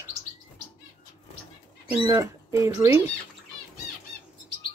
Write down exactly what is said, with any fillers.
in the Avery.